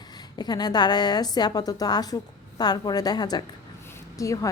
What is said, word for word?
এখানে দাঁড়ায় আসছি, আপাতত আসুক, তারপরে দেখা যাক কি হয়।